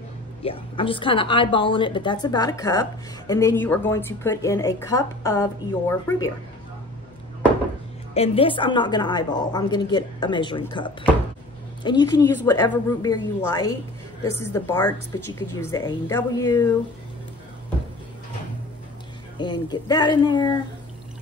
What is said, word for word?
Yeah, I'm just kind of eyeballing it, but that's about a cup. And then you are going to put in a cup of your root beer. And this I'm not gonna eyeball. I'm gonna get a measuring cup. And you can use whatever root beer you like. This is the Barq's, but you could use the A and W. And get that in there.